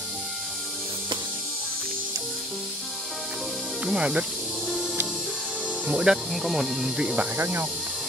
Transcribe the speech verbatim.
Đúng là đất, mỗi đất cũng có một vị vải khác nhau.